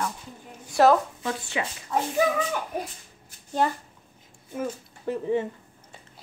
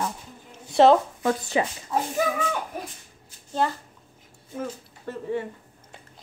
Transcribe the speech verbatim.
So, let's check. Yeah? Wait, wait, wait.